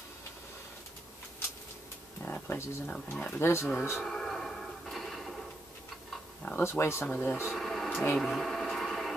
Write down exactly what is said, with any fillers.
Yeah, that place isn't open yet, but this is. Now, let's waste some of this. Maybe.